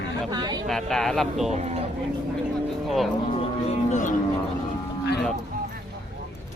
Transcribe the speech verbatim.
ครับหน้าตาลำตัวโอ้ครับ